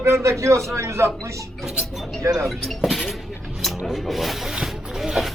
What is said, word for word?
Bunların da kilosuna yüz altmış. Gel abiciğim.